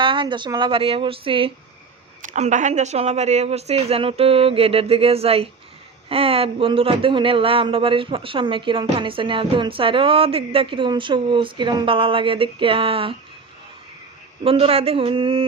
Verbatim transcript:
হাইন্দাসমলা বাড়িয়ে পড়ছি, আমরা হাইন্দাসমলা বাড়িয়ে পড়ছি যেন একটু গেটের দিকে যাই। হ্যাঁ বন্ধুরা দেখুন এলা আমরা বাড়ির সামনে কিরম পানি চানি আর দেখুন চারো দিক দিয়ে কিরম সবুজ কিরম ভালো লাগে দেখিয়া বন্ধুরা দেখুন।